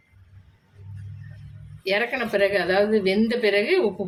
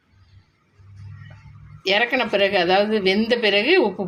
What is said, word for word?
இறக்கின பிறகு, அதாவது வெந்த பிறகு உப்பு